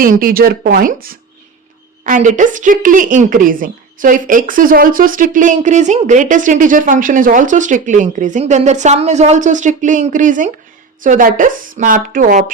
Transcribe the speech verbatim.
integer points and it is strictly increasing. So if x is also strictly increasing, greatest integer function is also strictly increasing, then the sum is also strictly increasing. So that is mapped to option